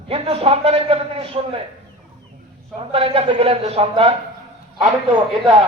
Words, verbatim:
কিন্তু সন্তানের কাছে তিনি শুনলেন, সন্তানের কাছে গেলেন যে সন্তান, আমি তো এটা